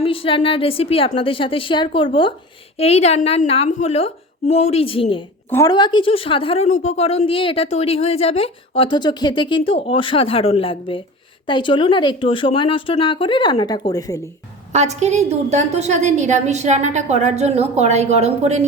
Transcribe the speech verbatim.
নিরামিষ রান্নার রেসিপি আপনাদের সাথে শেয়ার করব। এই রান্নার নাম হলো মৌরি ঝিঙে। ঘরোয়া কিছু সাধারণ উপকরণ দিয়ে এটা তৈরি হয়ে যাবে, অথচ খেতে কিন্তু অসাধারণ লাগবে। তাই চলুন আর একটু সময় নষ্ট না করে রান্নাটা করে ফেলি। আজকের এই দুর্দান্ত স্বাদের নিরামিষ রান্নাটা করার জন্য কড়াই গরম করে